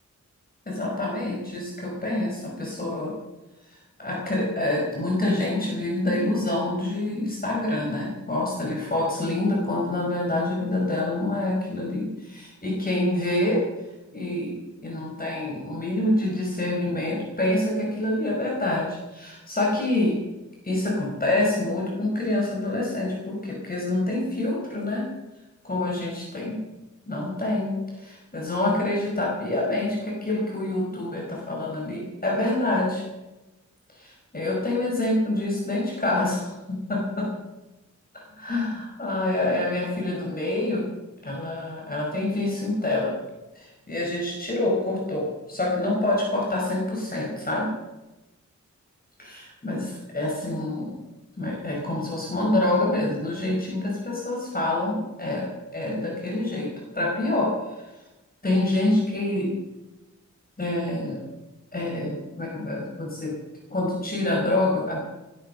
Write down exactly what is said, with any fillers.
Exatamente, isso que eu penso. A pessoa, acre- é, muita gente vive da ilusão de Instagram, né? Posta ali fotos lindas, quando na verdade a vida dela não é aquilo ali. E quem vê e, e não tem o mínimo de discernimento pensa que aquilo ali é verdade. Só que isso acontece muito com criança e adolescente. Por quê? Porque eles não têm filtro, né? Como a gente tem. Não tem. Eles vão acreditar piamente que aquilo que o youtuber está falando ali é verdade. Eu tenho exemplo disso dentro de casa. Ah, é a minha filha do meio, ela, ela tem vício em tela. E a gente tirou, cortou. Só que não pode cortar cem por cento, sabe? Mas é assim, é é como se fosse uma droga mesmo. Do jeitinho que as pessoas falam, é, é daquele jeito. Para pior. Tem gente que, é, é, como é que eu vou dizer, quando tira a droga,